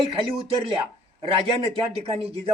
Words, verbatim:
खाली उतरल्या. राजानं त्या ठिकाणी जिजा